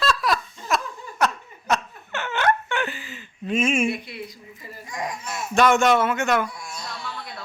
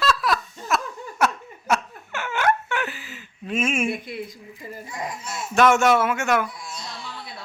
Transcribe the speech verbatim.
দাও দাও আমাকে দাও।